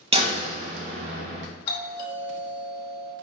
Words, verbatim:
(no speech)